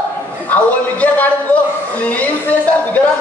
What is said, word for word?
I want to get out and go. Please say something.